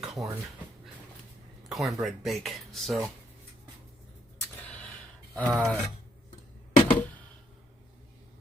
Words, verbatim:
corn cornbread bake. So uh,